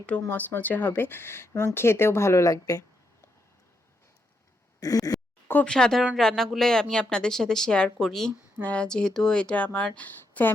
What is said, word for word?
একটু মচমচে হবে এবং খেতেও ভালো লাগবে। খুব সাধারণ রান্নাগুলোই আমি আপনাদের সাথে শেয়ার করি, যেহেতু এটা আমার